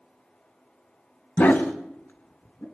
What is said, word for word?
(no speech)